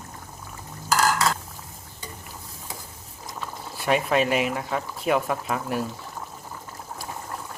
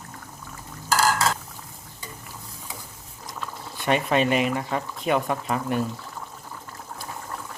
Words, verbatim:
ใช้ไฟแรงนะครับเคี่ยวสักพักหนึ่ง